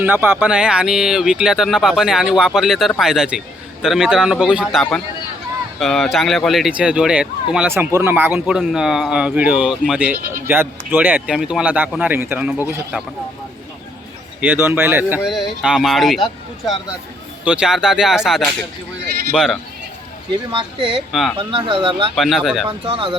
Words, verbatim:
न पापा नाही आणि विकल्या तर न पापा नाही आणि वापरले तर फायदाचे. तर मित्रांनो बघू शकता आपण चांगल्या क्वालिटीचे जोडे आहेत. तुम्हाला संपूर्ण मागून पुढून व्हिडिओमध्ये ज्या जोड्या आहेत त्या मी तुम्हाला दाखवणार आहे मित्रांनो. बघू शकता आपण हे दोन बैल आहेत का? हां माडवी. तो चार दात आहे हा सहा दात आहे. बरं ते बी मागते पन्नास हजारला. पन्नास हजार पंचावन्न हजार